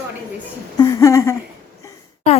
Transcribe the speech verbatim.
অনেক বেশি।